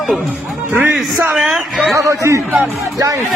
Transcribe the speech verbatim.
three, seven, level two, giant.